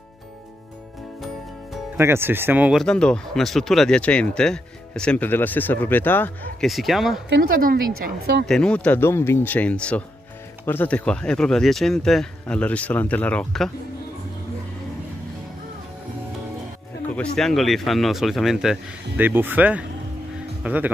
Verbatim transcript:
Ragazzi, stiamo guardando una struttura adiacente, è sempre della stessa proprietà, che si chiama? Tenuta Don Vincenzo. Tenuta Don Vincenzo. Guardate qua, è proprio adiacente al ristorante La Rocca. Ecco, questi angoli fanno solitamente dei buffet. Guardate